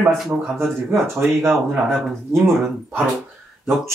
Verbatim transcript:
말씀 너무 감사드리고요. 저희가 오늘 알아본 인물은 바로 역주